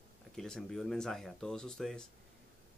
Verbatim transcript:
Aquí les envío el mensaje a todos ustedes